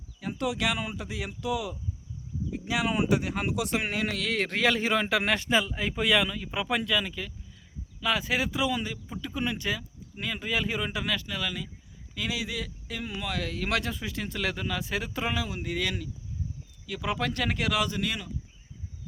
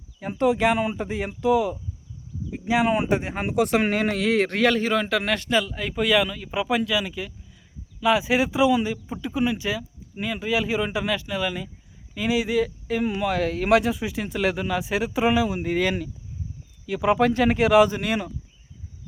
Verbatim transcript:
ఎంతో జ్ఞానం ఉంటుంది, ఎంతో విజ్ఞానం ఉంటుంది. అందుకోసం నేను ఈ రియల్ హీరో ఇంటర్నేషనల్ అయిపోయాను. ఈ ప్రపంచానికి నా చరిత్ర ఉంది పుట్టుక నుంచే, నేను రియల్ హీరో ఇంటర్నేషనల్ అని. నేను ఇది ఈ మధ్య సృష్టించలేదు, నా చరిత్రలోనే ఉంది ఇది. అన్ని ఈ ప్రపంచానికి రాజు నేను.